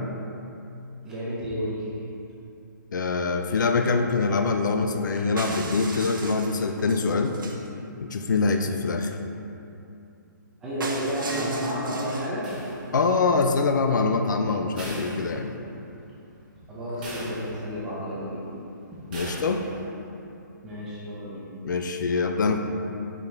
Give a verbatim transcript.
آه، في لعبة كده ممكن نلعبها، اللي هو مثلا ايه، نلعب بالدور كده، كل واحد يسأل التاني سؤال ونشوف مين اللي هيكسب في الآخر. ايوه ايوه، اللي هو اسئله عامه عارفه اي حاجه. اه، أسئلة بقى معلومات عامة ومش عارف ايه كده يعني. خلاص ماشي، نسلي بعض، يلا بينا. قشطة. ماشي يلا بينا. ماشي، أبدأ أنا.